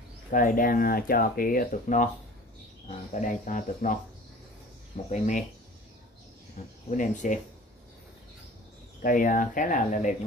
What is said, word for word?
Cây đang cho cái tược non, à, cây đang cho tược non một cây me, quý anh em xem cây khá là, là đẹp.